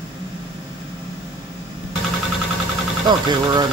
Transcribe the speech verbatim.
Okay, we're on